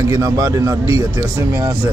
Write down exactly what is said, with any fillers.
Gina body not date, you see me I say.